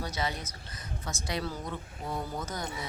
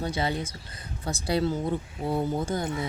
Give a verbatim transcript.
ஜாலியாக சொல் first time ஊருக்கு போகும்போது அந்த